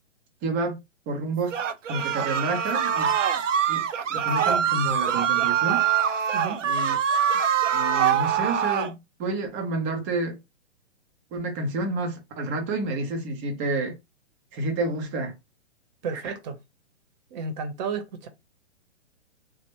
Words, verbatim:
lleva por rumbos como que te relaja y, y representan como la contemplación. Uh-huh. y, y no sé, o sea, voy a mandarte una canción más al rato y me dices si sí te, si sí te gusta. Perfecto. Encantado de escuchar.